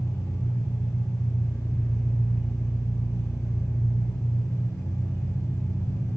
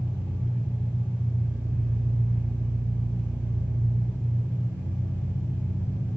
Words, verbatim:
(no speech)